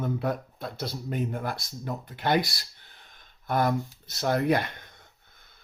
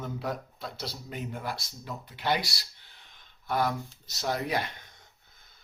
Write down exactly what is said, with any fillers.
them, but that doesn't mean that that's not the case. Um, so yeah,